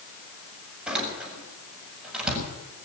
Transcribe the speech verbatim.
(no speech)